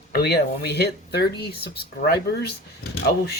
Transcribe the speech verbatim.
Oh yeah, when we hit thirty subscribers, I will